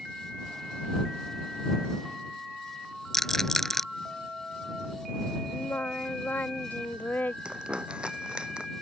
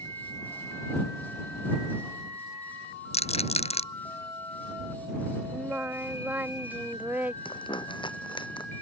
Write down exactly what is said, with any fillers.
My London Bridge.